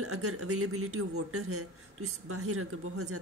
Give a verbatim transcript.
अगर availability of water है तो इस बाहर अगर बहुत ज़्यादा